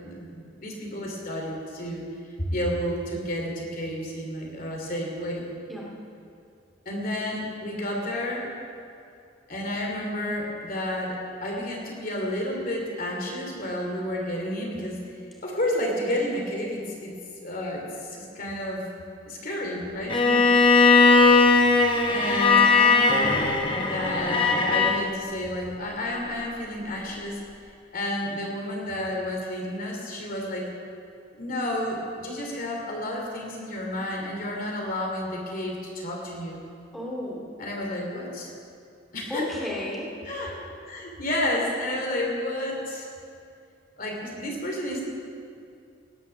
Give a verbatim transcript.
these people studied to be able to get into caves in like a safe way. Yeah. And then we got there, and I remember that I began to be a little bit anxious while we were getting in, because of course, like to get in a cave, it's it's uh, it's kind of scary, right? Okay. Yes, and I was like, what? Like, this person is